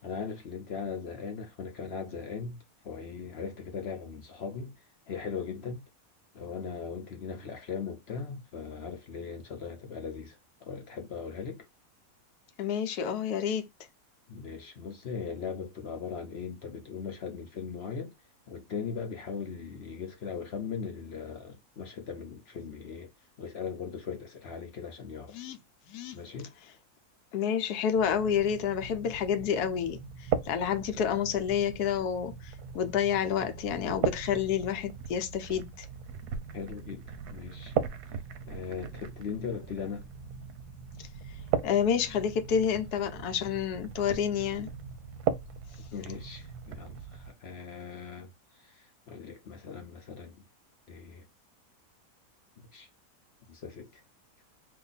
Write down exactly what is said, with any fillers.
انا عارف ان انت قاعده زهقانه وانا كمان قاعد زهقان، وايه عرفت كده لعبه من صحابي، هي حلوه جدا. وانا وانت لينا في الافلام وبتاع، فعارف اللي هي ان شاء الله هتبقى لذيذه. أو تحب اقولها لك؟ ماشي، اه يا ريت. ماشي، بص، هي اللعبه بتبقى عباره عن ايه. انت بتقول مشهد من فيلم معين، والتاني بقى بيحاول يجس كده او يخمن المشهد ده من فيلم ايه، ويسألك برضه شويه اسئله عليه كده عشان يعرف. ماشي. ماشي، حلوة قوي، يا ريت، انا بحب الحاجات دي قوي. الالعاب دي بتبقى مسلية كده و... وبتضيع الوقت يعني، او بتخلي الواحد يستفيد. حلو جدا، ماشي. أه تبتدي انت ولا ابتدي انا؟ آه ماشي، خليك ابتدي انت بقى عشان توريني يعني. ماشي، يلا. أه اقول لك مثلا مثلا ايه. ماشي، بص يا ستي.